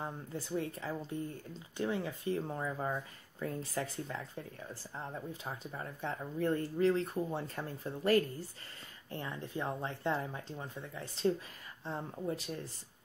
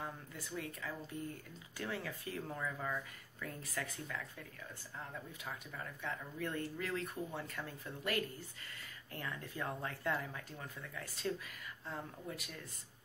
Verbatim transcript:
Um, this week I will be doing a few more of our Bringing Sexy Back videos uh, that we've talked about. I've got a really, really cool one coming for the ladies, and if y'all like that, I might do one for the guys too, um, which is